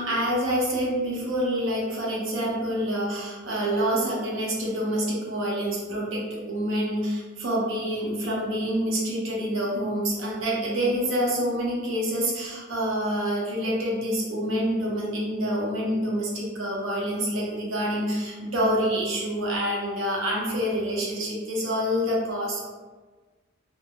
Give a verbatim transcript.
As I said before, like for example, uh, uh, laws against domestic violence protect women for being from being mistreated in the homes, and that there is uh, so many cases uh, related this women dom- in the women domestic uh, violence, like regarding dowry issue and uh, unfair relationship. This all the cause